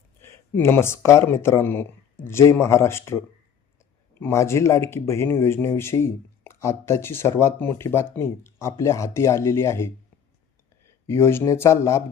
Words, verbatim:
नमस्कार मित्रांनो, जय महाराष्ट्र. माझी लाडकी बहीण योजनेविषयी आत्ताची सर्वात मोठी बातमी आपल्या हाती आलेली आहे. योजनेचा लाभ